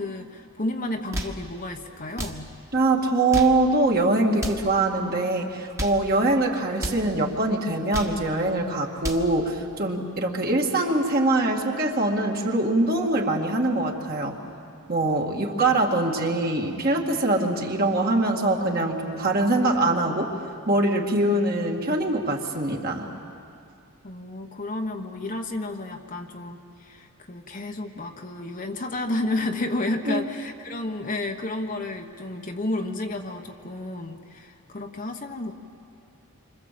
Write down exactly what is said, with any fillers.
그 본인만의 방법이 뭐가 있을까요? 아, 저도 여행 되게 좋아하는데, 어, 여행을 갈 수 있는 여건이 되면 이제 여행을 가고, 좀 이렇게 일상생활 속에서는 주로 운동을 많이 하는 것 같아요. 뭐, 요가라든지, 필라테스라든지 이런 거 하면서 그냥 좀 다른 생각 안 하고 머리를 비우는 편인 것 같습니다. 어, 그러면 뭐 일하시면서 약간 좀 그 계속 막 그 유행 찾아다녀야 되고 약간 그런 예, 그런 거를 좀 이렇게 몸을 움직여서 조금 그렇게 하시는 것